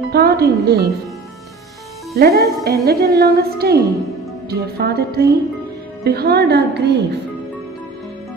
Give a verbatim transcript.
parting leave. Let us a little longer stay, dear Father Tree, behold our grief.